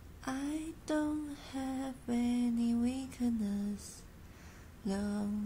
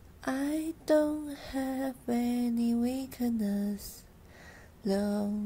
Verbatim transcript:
I don't have any weakness, long